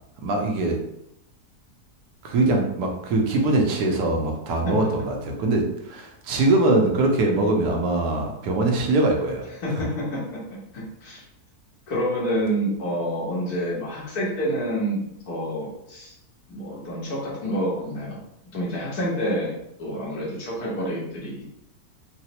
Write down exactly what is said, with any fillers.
막 이게 그냥 막 그 기분에 취해서 막 다 먹었던 것 같아요. 근데 지금은 그렇게 먹으면 아마 병원에 실려갈 거예요. 그러면은 어 언제 뭐 학생 때는 더 뭐 어떤 추억 같은 거 없나요? 보통 이제 학생 때 또 아무래도 추억할 거리들이